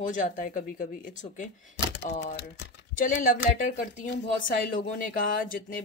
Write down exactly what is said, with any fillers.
हो जाता है कभी कभी, इट्स ओके। और चलें लव लेटर करती हूँ। बहुत सारे लोगों ने कहा, जितने